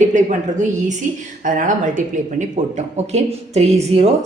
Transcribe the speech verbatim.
Multiply பண்ணுறதும் easy, அதனால் multiply பண்ணி போட்டோம். Okay, three zero